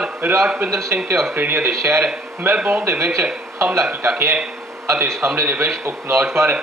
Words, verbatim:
ਰਾਜਵਿੰਦਰ ਸਿੰਘ ਤੇ ਆਸਟ੍ਰੇਲੀਆ ਦੇ ਸ਼ਹਿਰ ਮੈਲਬੌਰਨ ਦੇ ਵਿੱਚ ਹਮਲਾ ਕੀਤਾ ਗਿਆ ਅਤੇ ਇਸ ਹਮਲੇ ਦੇ ਵਿੱਚ ਉਕਤ ਨੌਜਵਾਨ